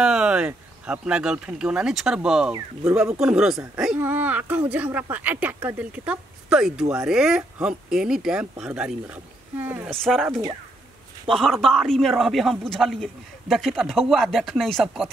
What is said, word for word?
अपना गर्लफ्रेंड के ओना नहीं छोड़बो गुरु बाबू कोन भरोसा है हां कहू जे हमरा पर अटैक कर देल के तब तई दुआरे हम एनी टाइम पहरेदारी में रहबो सारा धुआ पहरेदारी में रहबे हम बुझलिए देखि त ढौआ देखने ई सब